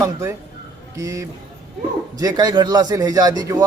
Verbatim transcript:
सांगतोय की जे काही घडलं असेल ह्याच्या आधी किंवा